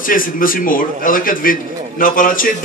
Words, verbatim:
Qesit Mësimor edhe këtë vit në paraqet